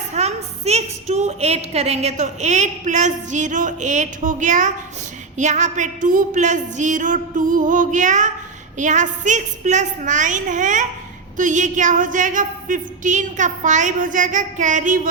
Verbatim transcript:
हम six to eight करेंगे तो एट प्लस ज़ीरो एट हो गया, यहाँ पे टू प्लस ज़ीरो टू हो गया, यहाँ सिक्स प्लस नाइन है तो ये क्या हो जाएगा फिफ्टीन का फाइव हो जाएगा, कैरी